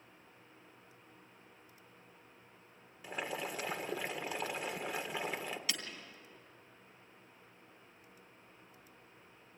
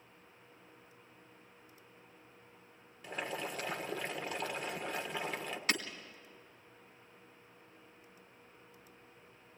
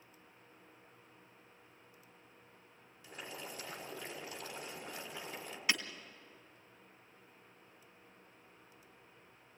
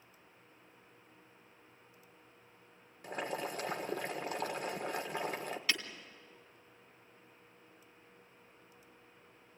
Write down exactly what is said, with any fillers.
(no speech)